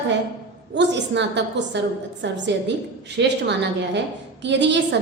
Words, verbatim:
है उस स्नातक को सर्व सर्व से अधिक श्रेष्ठ माना गया है कि यदि ये